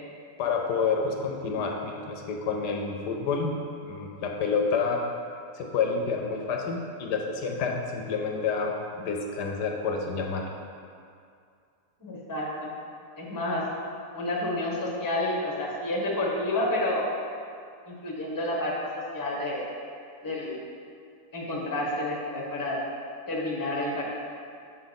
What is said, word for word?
para poder pues, continuar, mientras que con el fútbol la pelota se puede limpiar muy fácil y ya se sientan simplemente a descansar, por así llamarlo. Exacto. Es más una reunión social, o sea, sí es deportiva, pero incluyendo la parte social de, del encontrarse después para terminar el partido.